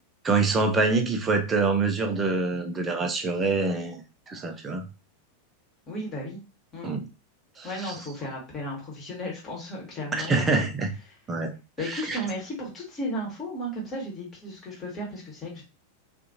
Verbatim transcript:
Quand ils sont en panique, il faut être, heu, en mesure de de les rassurer et tout ça, tu vois? Oui, bah, oui. Mmh. Mmh. Ouais, non, faut faire appel à un professionnel, je pense, heu, clairement, heu. Ouais. Bah, écoute, je te remercie pour toutes ces infos. Au moins comme ça, j'ai des pistes de ce que je peux faire parce que c'est vrai que j